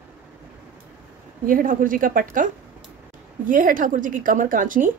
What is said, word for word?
ये है ठाकुर जी का पटका, ये है ठाकुर जी की कमर कांचनी,